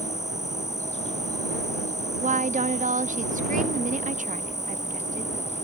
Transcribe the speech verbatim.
Why darn it all, she'd scream the minute I tried it, I protested.